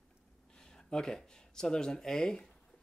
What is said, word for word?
Okay, so there's an A